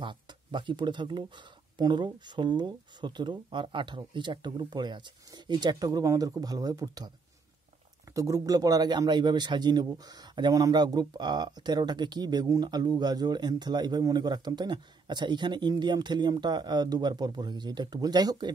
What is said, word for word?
ভাত। বাকি পড়ে থাকলো পনেরো, ষোলো, সতেরো আর আঠারো, এই চারটা গ্রুপ পড়ে আছে। এই চারটা গ্রুপ আমাদের খুব ভালোভাবে পড়তে হবে। তো গ্রুপগুলো পড়ার আগে আমরা এইভাবে সাজিয়ে নেব। যেমন আমরা গ্রুপ তেরোটাকে কি বেগুন, আলু, গাজর, এনথেলা এইভাবে মনে করে রাখতাম, তাই না? আচ্ছা, এখানে ইন্ডিয়াম থেলিয়ামটা দুবার পরপর হয়ে গেছে, এটা একটু ভুল। যাই হোক,